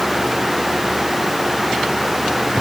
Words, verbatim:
(no speech)